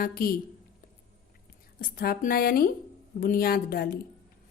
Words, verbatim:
की। स्थापना यानी बुनियाद डाली।